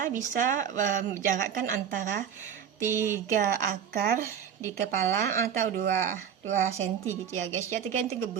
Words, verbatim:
bisa menjarakkan antara tiga akar di kepala atau dua dua senti gitu ya guys ya, tergantung